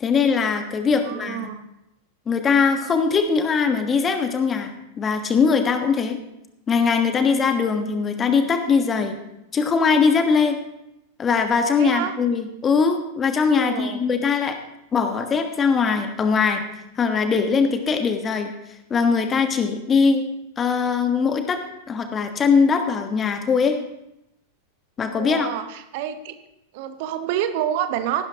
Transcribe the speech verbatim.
Thế nên là cái việc mà người ta không thích những ai mà đi dép vào trong nhà. Và chính người ta cũng thế. Ngày ngày người ta đi ra đường thì người ta đi tất đi giày, chứ không ai đi dép lê. Và vào trong Thế nhà á? thì ừ, vào trong nhà thì người ta lại bỏ dép ra ngoài, ở ngoài, hoặc là để lên cái kệ để giày. Và người ta chỉ đi uh, mỗi tất hoặc là chân đất vào nhà thôi ấy. Bà có biết không? Wow. Ê, cái, tôi không biết luôn á, bà nói